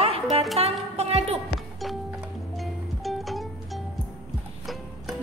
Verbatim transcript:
batang pengaduk.